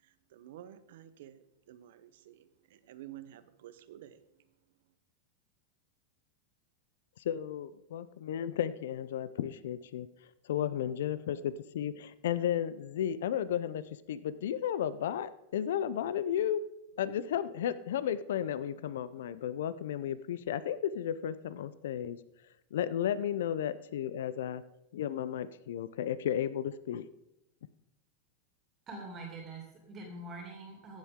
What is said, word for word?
The more I give, the more I receive. And everyone have a blissful day. So welcome in. Thank you, Angela. I appreciate you. So welcome in, Jennifer. It's good to see you. And then Z, I'm going to go ahead and let you speak. But do you have a bot? Is that a bot of you? Uh, just help, help help me explain that when you come off mic. But welcome in. We appreciate it. I think this is your first time on stage. Let let me know that too as I yield my mic to you. Okay, if you're able to speak. Oh my goodness. Good morning. Oh.